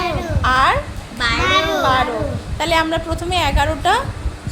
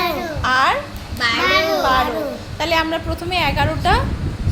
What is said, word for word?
আর বারো। তাহলে আমরা প্রথমে এগারোটা